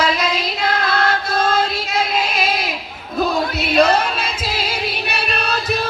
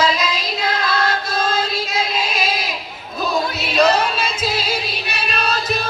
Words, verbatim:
కోరికలే భూమిలోన చేరిన రోజు